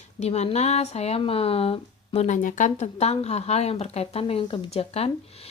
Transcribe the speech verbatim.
di mana saya me menanyakan tentang hal-hal yang berkaitan dengan kebijakan